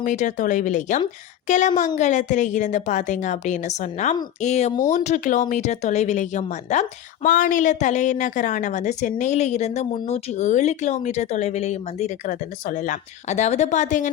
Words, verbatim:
Metre தொலைவிலையும் கிளமங்கலத்தில் இருந்து பார்த்தீங்க அப்படின்னு சொன்னால் மூன்று கிலோமீட்டர் தொலைவிலையும் வந்து மாநில தலைநகரான வந்து சென்னையில் இருந்து முன்னூற்றி ஏழு கிலோமீட்டர் தொலைவிலையும் வந்து இருக்கிறதுன்னு சொல்லலாம். அதாவது பார்த்தீங்கன்னா